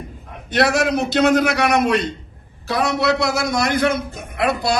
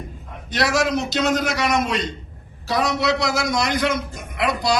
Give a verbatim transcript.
ഏതായാലും മുഖ്യമന്ത്രിനെ കാണാൻ പോയി കാണാൻ പോയപ്പോ ഏതായാലും നാലീസം അവിടെ